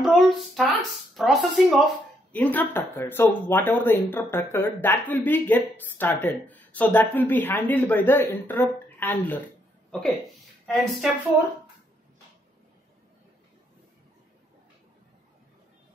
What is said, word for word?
control starts processing of interrupt occurred. So whatever the interrupt occurred, that will be get started. So that will be handled by the interrupt handler. Okay. And step four,